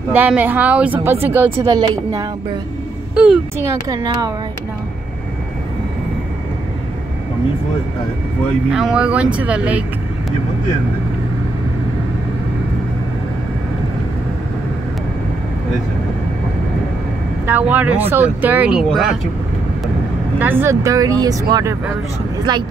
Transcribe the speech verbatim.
Damn it, how are we supposed to go to the lake now, bro? Ooh, seeing a canal right now. And we're going to the lake. That water is so dirty, bro. That's the dirtiest water I've ever seen. It's like